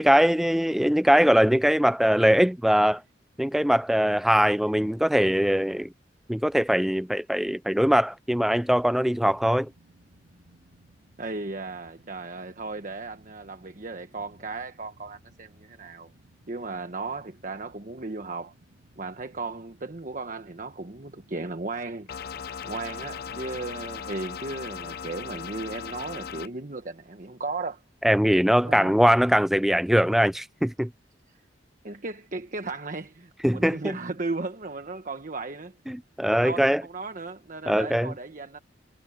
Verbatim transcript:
cái những cái gọi là những cái mặt ờ, lợi ích và những cái mặt ờ, hài mà mình có thể mình có thể phải phải phải phải đối mặt khi mà anh cho con nó đi du học thôi. Ây da, trời ơi, thôi để anh ờ, làm việc với lại con cái con con anh nó xem như thế nào. Chứ mà nó thực ra nó cũng muốn đi du học. Mà anh thấy con tính của con anh thì nó cũng thuộc dạng là ngoan, ngoan á, chứ hiền, chứ mà kiểu mà như em nói là kiểu dính vô tệ nạn thì không có đâu. Em nghĩ nó càng ngoan nó càng dễ bị ảnh hưởng đó anh. Cái cái cái, cái thằng này mình nhờ tư vấn rồi mà nó còn như vậy nữa. Ờ, Thôi ok. em không nói nữa, nên là ok. để thôi để dành